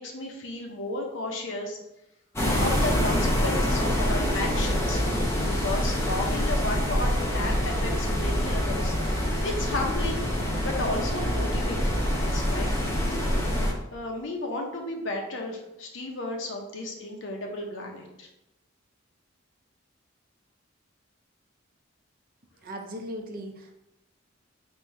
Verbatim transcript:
makes me feel more cautious about the consequences of my actions because knowing the one part that affects many others, it's humbling but also motivating. It's like uh, me want to be better stewards of this incredible planet. Absolutely.